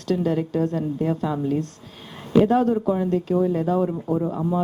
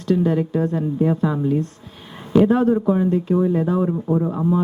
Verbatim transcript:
assistant directors and their families. ஏதாவது ஒரு குழந்தைக்கோ இல்லை ஏதாவது ஒரு ஒரு அம்மா